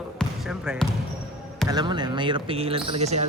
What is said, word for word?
Siyempre, alam mo na yan, mahirap pigilan talaga si